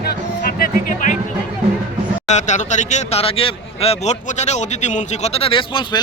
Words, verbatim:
তেরো তারিখে তার আগে ভোট প্রচারে অদিতি মুন্সি কতটা রেসপন্স